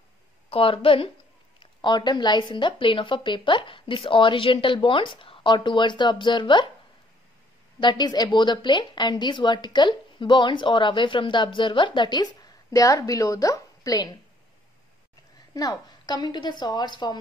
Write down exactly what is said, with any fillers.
carbon atom lies in the plane of a paper. These horizontal bonds are towards the observer, that is above the plane, and these vertical bonds are away from the observer, that is they are below the plane. Now coming to the Sauer's formula